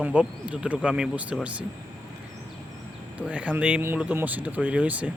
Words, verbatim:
সম্ভব যতটুকু আমি বুঝতে পারছি। তো এখান থেকেই মূলত মসজিদটা তৈরি হয়েছে।